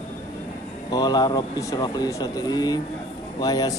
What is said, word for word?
Qala rabbi shrah li sadri wa yassir